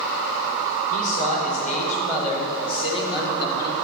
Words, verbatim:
He saw his aged mother sitting under the honey